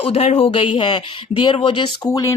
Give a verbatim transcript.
उधर हो गई है। There was a school in